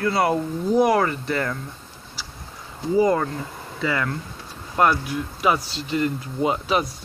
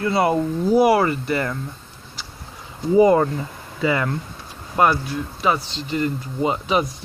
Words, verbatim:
you know, warn them, warn them, but that didn't work. That's